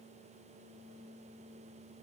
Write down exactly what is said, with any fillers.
(no speech)